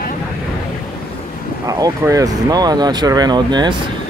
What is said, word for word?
A oko je znova na červeno dnes.